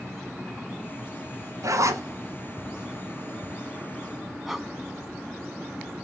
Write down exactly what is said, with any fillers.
(no speech)